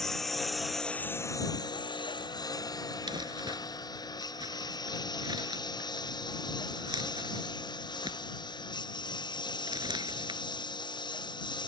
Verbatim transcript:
(no speech)